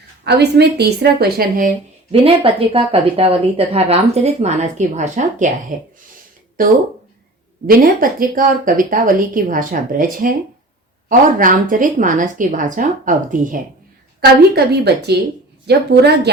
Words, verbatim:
अब इसमें तीसरा क्वेश्चन है, विनय पत्रिका, कवितावली तथा रामचरितमानस की भाषा क्या है? तो विनय पत्रिका और कवितावली की भाषा ब्रज है और रामचरितमानस की भाषा अवधी है। कभी कभी बच्चे जब पूरा